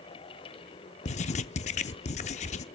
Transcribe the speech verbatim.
(no speech)